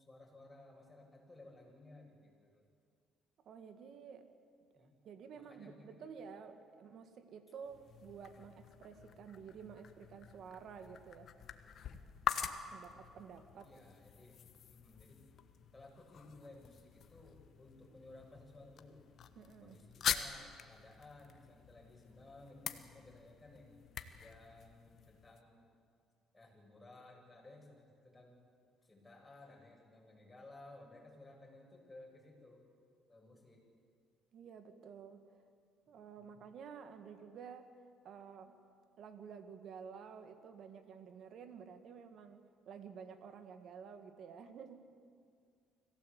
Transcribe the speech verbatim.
suara-suara masyarakat tuh lewat lagunya gitu. Oh jadi ya. Jadi memang Makanya, betul ya musik itu buat mengekspresikan diri, mengekspresikan suara gitu ya, pendapat-pendapat. Ya, jadi, jadi kalau aku menilai musik itu untuk menyuarakan sesuatu, mm-hmm. kondisi kita, keadaan, misalnya kita lagi senang, kita berayakan yang yang tentang ya hiburan, ada yang tentang cintaan, ada yang tentang lagi galau, mereka suarakannya itu ke ke situ, ke musik. Iya betul. Uh, makanya ada juga uh, lagu-lagu galau itu banyak yang dengerin, berarti memang lagi banyak orang yang galau gitu ya.